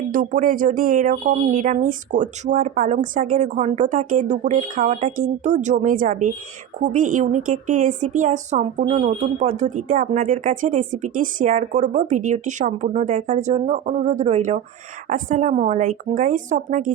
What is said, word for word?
দুপুরে যদি এরকম নিরামিষ কচু আর পালং শাকের ঘন্ট থাকে, দুপুরের খাওয়াটা কিন্তু জমে যাবে। খুবই ইউনিক একটি রেসিপি আর সম্পূর্ণ নতুন পদ্ধতিতে আপনাদের কাছে রেসিপিটি শেয়ার করব। ভিডিওটি সম্পূর্ণ দেখার জন্য অনুরোধ রইল। আসসালামু আলাইকুম গাইস, স্বপ্না